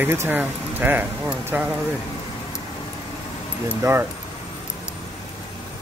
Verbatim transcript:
Good time. I'm tired. I want to try it already. Getting dark.